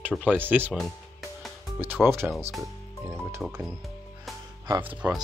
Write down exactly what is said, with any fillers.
to replace this one with twelve channels, but you know, we're talking half the price.